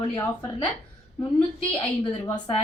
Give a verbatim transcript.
ஆஃபர்ல முன்னூத்தி ஐம்பது ரூபாய்